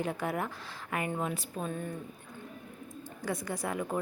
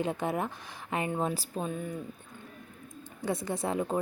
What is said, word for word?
జీలకర్ర and one spoon గసగసాలు కూడా